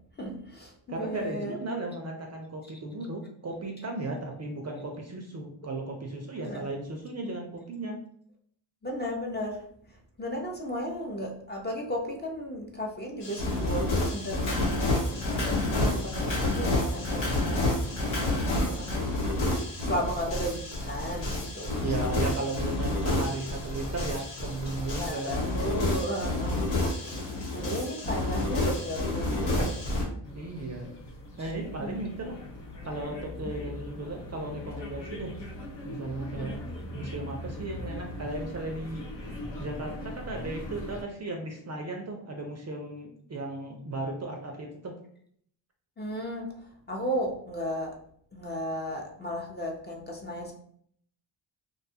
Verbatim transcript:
Karena dari jurnal yang mengatakan kopi itu buruk, kopi hitam ya, tapi bukan kopi susu. Kalau kopi susu ya salahin susunya, jangan kopinya. Benar-benar. Sebenarnya kan semuanya enggak, apalagi kopi kan kafein juga sebuah selama nggak berlebihan gitu. Ya, ya kalau minum sehari satu liter ya seminggu ada. Ini tanahnya juga berlebihan. Iya. Nah ini paling liter kalau untuk ke juga kalau rekomendasi ya misalnya museum apa sih yang enak kayak misalnya di Jakarta kan ada itu tuh sih yang di Senayan tuh ada museum yang baru tuh art art itu tuh. Hmm, aku nggak nggak malah nggak kayak ke Senayan